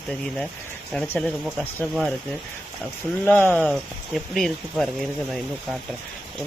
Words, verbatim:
தெரியல, நினச்சாலே ரொம்ப கஷ்டமாக இருக்குது. ஃபுல்லாக எப்படி இருக்குது பாருங்கள். இருக்கு நான் இன்னும் காட்டுறேன்.